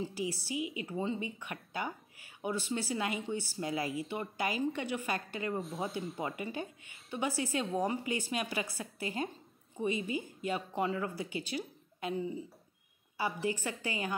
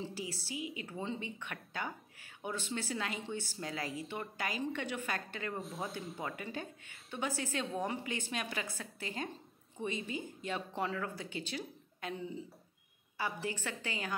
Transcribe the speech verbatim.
Tasty, it won't be खट्टा और उसमें से ना ही कोई स्मेल आएगी। तो टाइम का जो फैक्टर है वो बहुत इम्पॉर्टेंट है। तो बस इसे वार्म प्लेस में आप रख सकते हैं कोई भी, या corner of the kitchen. And आप देख सकते हैं यहाँ